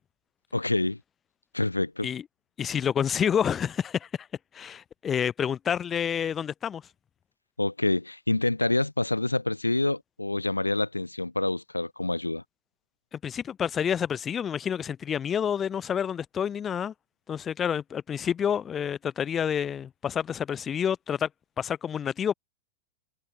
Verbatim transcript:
Ok, perfecto. Y, y si lo consigo, eh, preguntarle dónde estamos. Ok, ¿intentarías pasar desapercibido o llamaría la atención para buscar como ayuda? En principio pasaría desapercibido, me imagino que sentiría miedo de no saber dónde estoy ni nada. Entonces, claro, al al principio eh, trataría de pasar desapercibido, tratar pasar como un nativo.